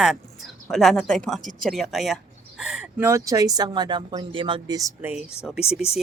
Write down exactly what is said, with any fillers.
At wala na tayong mga chichirya kaya no choice ang madam ko hindi mag-display. So busy-busy